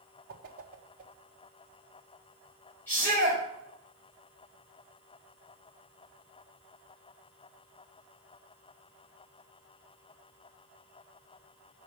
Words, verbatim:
Shit!